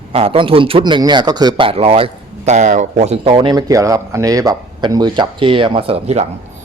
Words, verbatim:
อ่าต้นทุนชุดหนึ่งเนี่ยก็คือแปดร้อยแต่หัวสิงโตนี่ไม่เกี่ยวแล้วครับอันนี้แบบเป็นมือจับที่มาเสริมที่หลัง